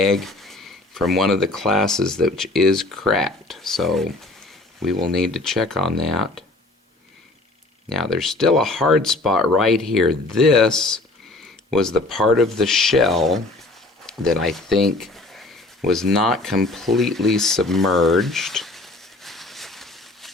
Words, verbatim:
egg from one of the classes that is cracked. So we will need to check on that. Now there's still a hard spot right here. This was the part of the shell that I think was not completely submerged.